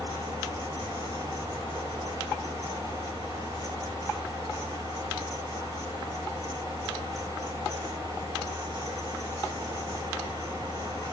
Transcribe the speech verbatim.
(no speech)